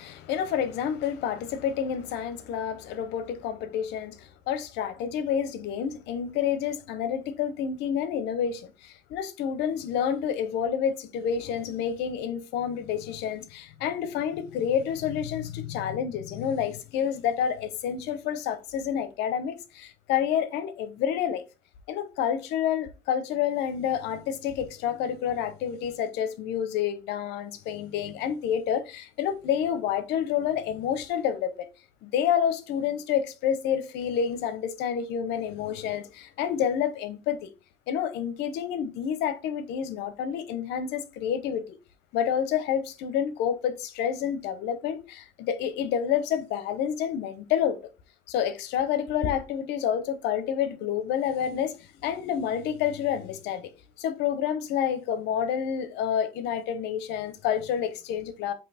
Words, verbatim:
You know, for example, participating in science clubs, robotic competitions, or strategy based games encourages analytical thinking and innovation. You know, students learn to evaluate situations, making informed decisions, and find creative solutions to challenges, you know, like skills that are essential for success in academics, career, and everyday life. You know, cultural cultural and uh, artistic extracurricular activities such as music, dance, painting, and theater, you know, play a vital role in emotional development. They allow students to express their feelings, understand human emotions, and develop empathy. You know, engaging in these activities not only enhances creativity but also helps students cope with stress and development. It, it develops a balanced and mental outlook. So extracurricular activities also cultivate global awareness and multicultural understanding. So programs like uh, Model uh, United Nations, Cultural Exchange Club,